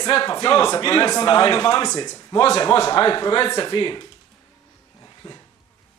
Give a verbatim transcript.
Sretno, fino se, vidimo se onda do dvadeset. Može, može, ajde, provedi se fino.